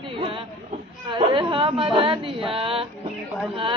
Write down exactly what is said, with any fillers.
Ramadania, Ramadania.